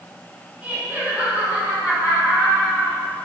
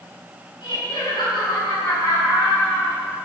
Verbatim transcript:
(no speech)